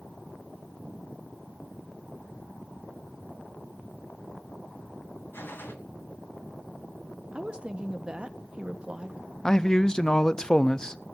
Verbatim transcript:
I was thinking of that, he replied. I have used in all its fullness